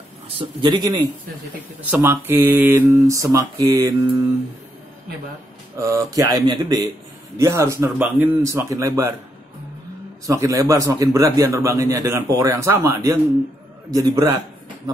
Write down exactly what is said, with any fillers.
Jadi gini, semakin semakin lebar, uh, Q A M-nya gede, dia harus nerbangin semakin lebar, semakin lebar, semakin berat dia nerbanginnya. Dengan power yang sama, dia jadi berat.